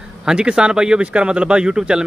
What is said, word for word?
हाँ जी किसान भाइयों, विश्वकर्मा दलबा यूट्यूब चैनल